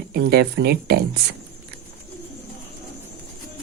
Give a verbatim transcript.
indefinite tense.